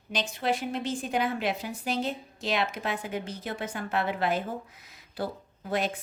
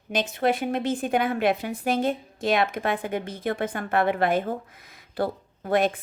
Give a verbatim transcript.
next question में भी इसी तरह हम रेफरेंस देंगे कि आपके पास अगर बी के ऊपर सम पावर वाई हो तो वो एक्स